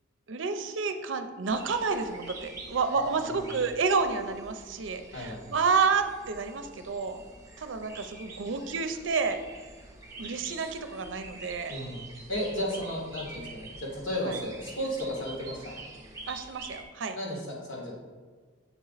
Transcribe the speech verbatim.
嬉しいか泣かないですもん、だって。わわわ、すごく笑顔にはなりますし、わはい。あってなりますけど、ただなんかすごい号泣して、嬉し泣きとかがないので。うん。え、じゃあその、なんていうんですかね、じゃあ例えばはい。ですよ、スポーツとかされてました？あ、してましたよ。はい。何さされてたの？